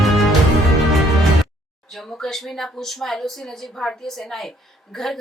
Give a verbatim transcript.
જમ્મુ કાશ્મીરના પૂંછમાં એલઓસી નજીક ભારતીય સેનાએ ઘર